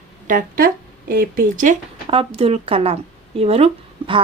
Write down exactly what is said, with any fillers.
doctor A P J Abdul Kalam ಇವರು